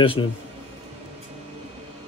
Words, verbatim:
listening.